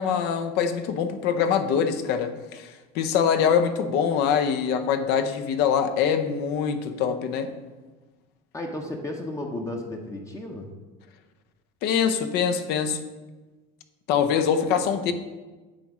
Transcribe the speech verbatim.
uma, um país muito bom para programadores, cara. O piso salarial é muito bom lá e a qualidade de vida lá é muito top, né? Ah, então você pensa numa mudança definitiva? Penso, penso, penso. Talvez ou ficar só um tempo